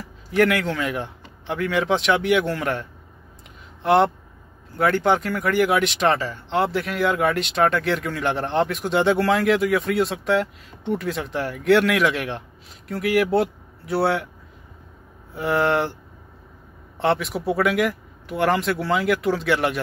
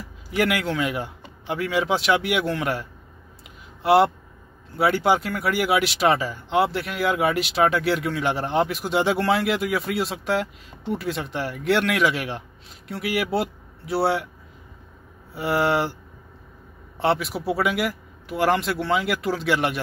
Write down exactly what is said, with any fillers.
ये नहीं घूमेगा। अभी मेरे पास चाबी है, घूम रहा है। आप गाड़ी पार्किंग में खड़ी है, गाड़ी स्टार्ट है, आप देखेंगे यार गाड़ी स्टार्ट है, गियर क्यों नहीं लग रहा। आप इसको ज़्यादा घुमाएंगे तो ये फ्री हो सकता है, टूट भी सकता है, गियर नहीं लगेगा। क्योंकि ये बहुत जो है आ, आप इसको पकड़ेंगे तो आराम से घुमाएंगे, तुरंत गियर लग जाता है।